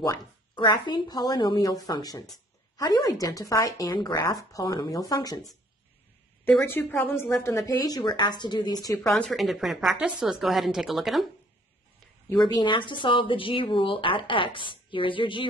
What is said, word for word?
one. Graphing polynomial functions. How do you identify and graph polynomial functions? There were two problems left on the page. You were asked to do these two problems for independent practice, so let's go ahead and take a look at them. You were being asked to solve the G rule at x. Here is your G